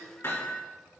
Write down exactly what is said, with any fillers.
(no speech)